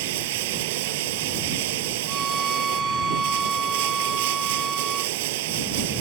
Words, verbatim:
(no speech)